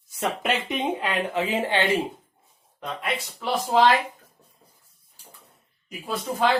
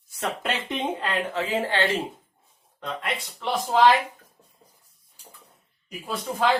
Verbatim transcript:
subtracting and again adding. Uh, x plus y equals to five.